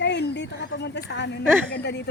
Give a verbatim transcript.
Dahil dito ka pumunta sa amin, mas maganda dito.